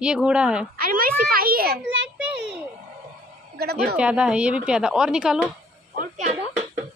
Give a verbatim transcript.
ये घोड़ा है। अरे मैं सिपाही है। ये प्यादा है, ये भी प्यादा। और निकालो। और प्यादा